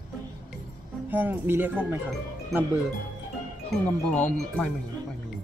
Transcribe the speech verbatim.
ห้องมีเลขห้องไหมครับนัมเบอร์ห้องนัมเบอร์ไม่มีไม่มี